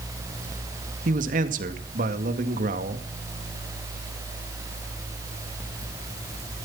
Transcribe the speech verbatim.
He was answered by a loving growl.